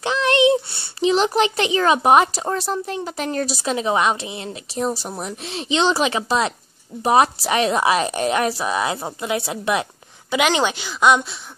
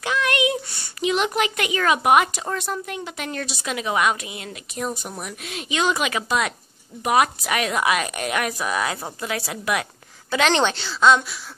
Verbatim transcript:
guy, you look like that you're a bot or something, but then you're just gonna go out and kill someone. You look like a butt. Bot, I, I, I, I, I thought that I said butt. But anyway, um,